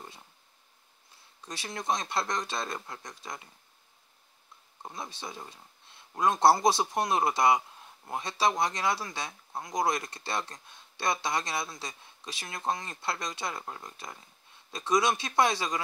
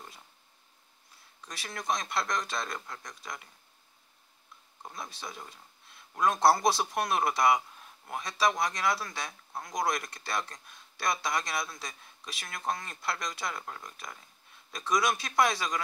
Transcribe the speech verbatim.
그죠? 그 십육 강이 팔백억짜리예요. 팔백억짜리. 겁나 비싸죠. 그죠? 물론 광고 스폰으로 다 뭐 했다고 하긴 하던데, 광고로 이렇게 떼었, 떼었다 하긴 하던데, 그 십육 강이 팔백억짜리예요. 팔백억짜리. 근데 그런 피파에서 그런